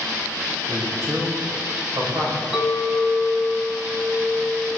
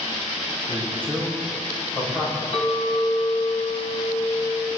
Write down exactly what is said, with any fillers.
lucu apa